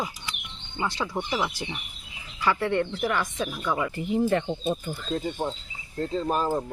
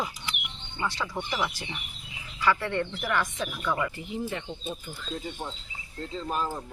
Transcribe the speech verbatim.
মাছটা ধরতে পারছি না, হাতের এর ভিতরে আসছে না গাবাটি। হিম দেখো কত পেটের পেটের মা